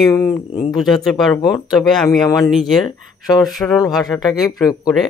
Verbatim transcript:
বুঝাতে পারবো, তবে আমি আমার নিজের সহজ সরল ভাষাটাকেই প্রয়োগ করে